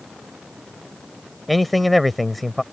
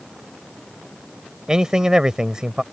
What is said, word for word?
Anything and everything seemed possible.